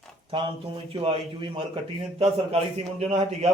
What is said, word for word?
ਥਾਂ ਤੂੰ ਚਵਾਈ ਚੂਈ ਮਰ ਕੱਟੀ ਨੇ ਤਾਂ ਸਰਕਾਰੀ ਸੀਮਨ ਜੋ ਨਾ ਹਟੀ ਗਿਆ